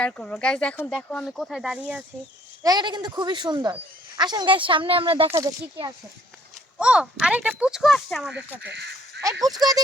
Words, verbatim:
Share করবো। Guys এখন দেখো আমি কোথায় দাঁড়িয়ে আছি, জায়গাটা কিন্তু খুবই সুন্দর। আসেন গাইজ সামনে আমরা দেখা যায় কি কি আছে। ও আরেকটা পুচকু আসছে আমাদের সাথে, এই পুচকু